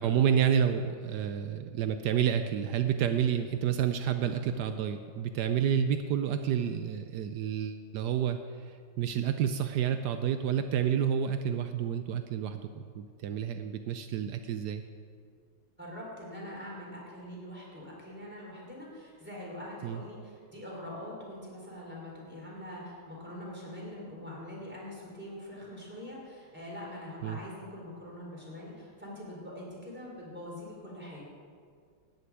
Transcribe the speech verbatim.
عمومًا يعني لو آآ لمّا بتعملي أكل، هل بتعملي أنتِ مثلًا مش حابة الأكل بتاع الdiet بتعملي للبيت كلّه أكل ال اللي هو مش الأكل الصحّي يعني بتاع الdiet والّا بتعملي له هو أكل لوحده وأنتم أكل لوحدكم؟ بتعمليها بتمشّي الأكل إزاي؟ جرّبت إن أنا أعمل أكل ليه لوحده وأكل ليّا أنا لوحدنا، زعل وقعد يقول إمم. لي: "دي إغراءات وأنتِ مثلًا لمّا تبقي عاملة مكرونة بشاميل ب وعاملة لي أنا sauté وفراخ مشوية، آآ لأ أنا هابقى إمم. عايز آكل المكرونة البشاميل، فأنتِ بتب أنتِ كده بتبوّظي لي كل حاجة."